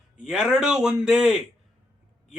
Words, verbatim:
ಎರಡು ಒಂದೇ.